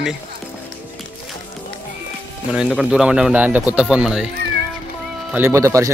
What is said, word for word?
మనం ఎందుకంటే దూరం అంటే ఆయన కొత్త ఫోన్ మనది పలిపోతే పరిచయం